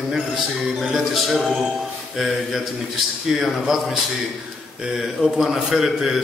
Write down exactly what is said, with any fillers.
Την έγκριση μελέτης έργου ε, για την οικιστική αναβάθμιση, ε, όπου αναφέρεται